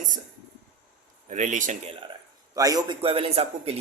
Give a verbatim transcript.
Relation कहला रहा है। तो आई होप इक्विवेलेंस आपको क्लियर